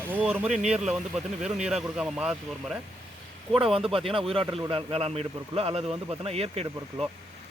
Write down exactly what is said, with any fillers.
ஒவ்வொரு முறையும் நீரில் வந்து பார்த்திங்கன்னா வெறும் நீராக கொடுக்காமல் மாதத்துக்கு ஒரு முறை கூட வந்து பார்த்திங்கன்னா உயிராற்றல் வேளாண்மை இடுபொருட்களோ அல்லது வந்து பார்த்திங்கன்னா இயற்கை இடுபொருட்களோ